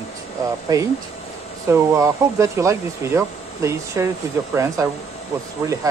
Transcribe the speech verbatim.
uh, paint. So I uh, hope that you like this video. Please share it with your friends. I was really happy